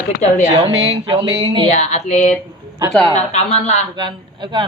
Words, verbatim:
Kucel ya. Xiaoming, Xiaoming. Iya, atlet atlet rekaman lah. Bukan, bukan.